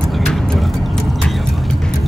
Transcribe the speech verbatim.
Lagi liburan. Iya, Pak.